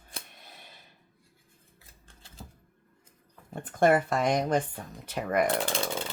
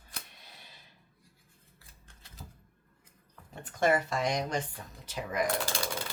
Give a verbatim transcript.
Let's clarify with some tarot.